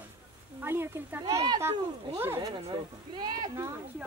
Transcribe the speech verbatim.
Ali, aquele tá aqui. Tá com cura? Não, aqui, ó.